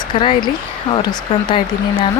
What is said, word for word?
ಸ್ಕರ ಇಲ್ಲಿ ಒರೆಸ್ಕೊತಾ ಇದ್ದೀನಿ ನಾನು.